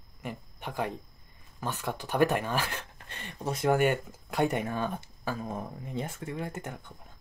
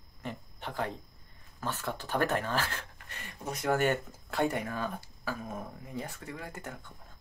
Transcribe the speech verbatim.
ね、高いマスカット食べたいな。今年はね、買いたいな。あの、ね、安くで売られてたら買おうかな。